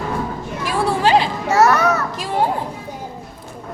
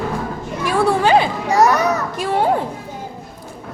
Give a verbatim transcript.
क्यों दूं मैं? क्यों?